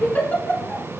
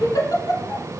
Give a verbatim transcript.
(no speech)